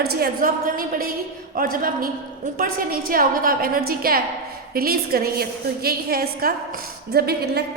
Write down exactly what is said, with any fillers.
Energy absorb करनी पड़ेगी और जब आप ऊपर से नीचे आओगे तो आप एनर्जी क्या है रिलीज करेंगे। तो यही है इसका, जब एक इलेक्ट्रॉन